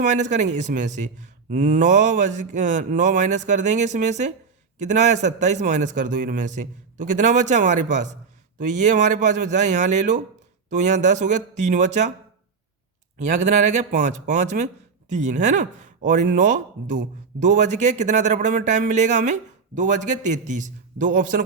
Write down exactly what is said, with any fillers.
minus करेंगे इसमें से नौ बज नौ माइनस कर देंगे इसमें से, कितना है सत्ताईस माइनस कर दो इनमें से, तो कितना बचा हमारे पास, तो ये हमारे पास बचा, यहाँ ले लो तो यहाँ दस हो गया, तीन बचा, यहाँ कितना रह गया पाँच, पाँच में तीन है ना, और इन नौ दो, दो बज के कितना तरपड़े में टाइम मिलेगा हमें, दो बज के तैंतीस, दो ऑप्शन